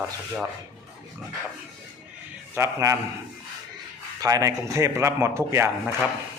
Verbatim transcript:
สุดยอดรับงานภายในกรุงเทพรับหมดทุกอย่างนะครับ